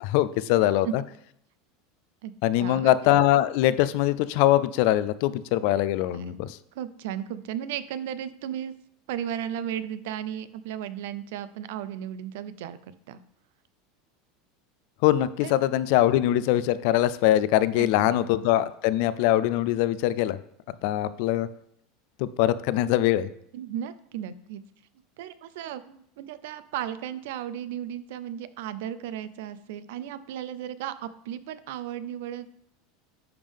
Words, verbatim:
हो, किस्सा झाला होता. आणि अच्छा. मग आता लेटेस्टमध्ये तो छावा पिक्चर आलेला. तो पिक्चर पाहायला गेलेलो मी बस. खूप छान, खूप छान. म्हणजे एकंदरीत तुम्ही परिवाराला वेळ देता आणि आपल्या वडिलांच्या पण आवडी-निवडींचा विचार करता. हो, नक्कीच. तर आता त्यांच्या आवडी-निवडीचा विचार करायलाच पाहिजे. कारण की लहान होतो नक्कीच. तर त्यांनी आपल्या आवडी-निवडीचा विचार केला. आता आपलं तो परत करण्याचा वेळ आहे. नक्की, नक्कीच. तर असं म्हणजे आता पालकांच्या आवडी-निवडींचा म्हणजे आदर करायचा असेल आणि आपल्याला जर का आपली पण आवड-निवड